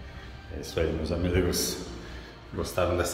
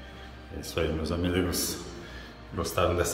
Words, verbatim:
É isso aí, meus amigos. Gostaram dessa